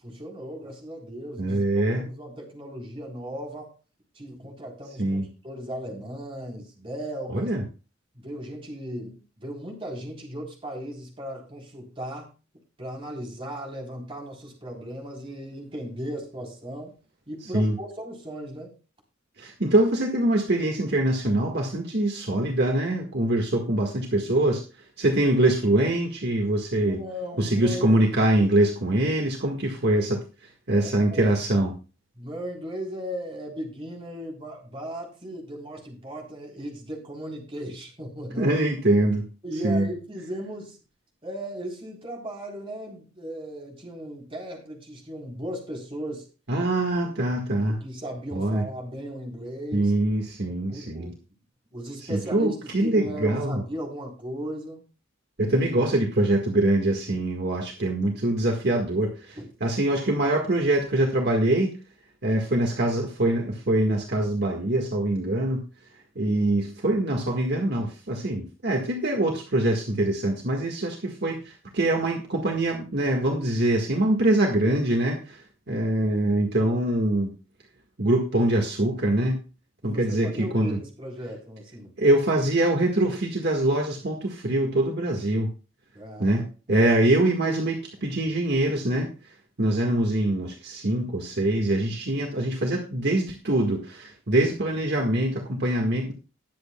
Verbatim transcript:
Funcionou, graças a Deus. É. Uma tecnologia nova. Tive, contratamos Sim. consultores alemães, belgas. Olha. Veio gente, veio muita gente de outros países para consultar, para analisar, levantar nossos problemas e entender a situação e propor soluções, né? Então você teve uma experiência internacional bastante sólida, né? Conversou com bastante pessoas. Você tem o inglês fluente? Você não, conseguiu não. se comunicar em inglês com eles? Como que foi essa, essa interação? Meu inglês é, é beginner, but the most important is the communication. É, entendo. E Sim. aí fizemos é, esse trabalho, né? É, tinham intérpretes, tinham boas pessoas. Ah, tá, tá. Que sabiam Olha. falar bem o inglês. Sim, sim, sim. Os especialistas que, que legal. sabiam alguma coisa. Eu também gosto de projeto grande, assim, eu acho que é muito desafiador. Assim, eu acho que o maior projeto que eu já trabalhei é, foi nas casas, foi, foi nas Casas Bahia, salvo engano. E foi, não, salvo engano, não. Assim, é, teve outros projetos interessantes, mas esse eu acho que foi, porque é uma companhia, né, vamos dizer assim, uma empresa grande, né? É, então, o Grupo Pão de Açúcar, né? Então quer dizer que quando projeto, assim? eu fazia o retrofit das lojas Ponto Frio, todo o Brasil, ah. né? É, eu e mais uma equipe de engenheiros, né? Nós éramos em, acho que cinco ou seis, e a gente tinha, a gente fazia desde tudo, desde o planejamento, acompanhamento,